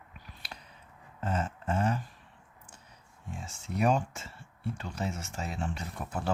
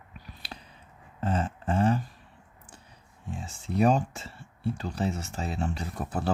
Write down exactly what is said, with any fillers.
E, E. Jest J i tutaj zostaje nam tylko podobnie.